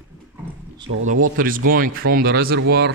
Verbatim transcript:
So the water is going from the reservoir